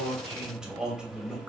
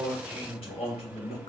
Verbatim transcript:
working to alter the look